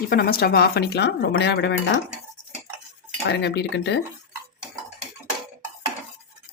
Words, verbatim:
இப்போ நம்ம stove off பண்ணிக்கலாம். ரொம்ப நேரம் விட வேண்டாம். பாருங்கள் எப்படி இருக்குன்ட்டு.